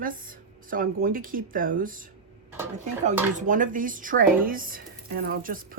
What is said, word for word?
So I'm going to keep those. I think I'll use one of these trays and I'll just put